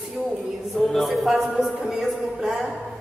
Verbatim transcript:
Ciúmes? Ou não. Você faz música mesmo pra...